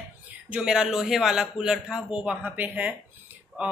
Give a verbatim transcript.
जो मेरा लोहे वाला कूलर था वो वहाँ पे है